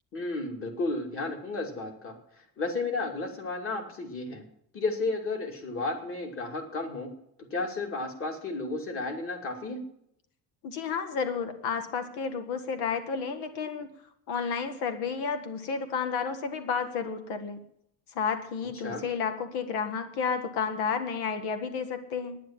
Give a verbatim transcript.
हुँ, बिल्कुल, ध्यान रखूँगा इस बात का। वैसे मेरा अगला सवाल ना आपसे ये है कि जैसे अगर शुरुआत में ग्राहक कम हों, तो क्या सिर्फ़ आस-पास के लोगों से राय लेना काफ़ी है? जी हाँ, ज़रूर। आसपास के लोगों से राय तो लें, लेकिन ऑनलाइन सर्वे या दूसरे दुकानदारों से भी बात ज़रूर कर लें। साथ ही अच्छा। दूसरे इलाकों के ग्राहक या दुकानदार नए आइडिया भी दे सकते हैं।